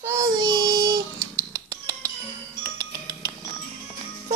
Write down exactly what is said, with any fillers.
Rosie.